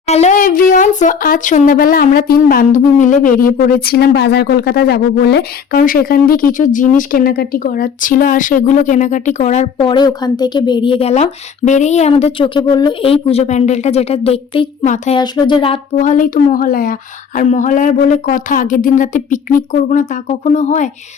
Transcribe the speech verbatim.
Hello everyone, so আজ সন্ধ্যাবেলা আমরা তিন বান্ধবী মিলে বেরিয়ে পড়েছিলাম বাজার কলকাতা যাব বলে, কারণ সেখান দিয়ে কিছু জিনিস কেনাকাটি করার ছিল। আর সেগুলো কেনাকাটি করার পরে ওখান থেকে বেরিয়ে গেলাম। বেরিয়ে আমাদের চোখে পড়লো এই পুজো প্যান্ডেলটা, যেটা দেখতেই মাথায় আসলো যে রাত পোহালেই তো মহালয়া, আর মহালয়া বলে কথা আগের দিন রাতে পিকনিক করবো না তা কখনো হয়?